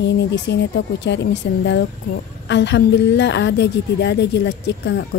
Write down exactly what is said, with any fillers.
Ini di sini tuh aku cari mie sendalku. Alhamdulillah ada ji, tidak ada ji lacik kang aku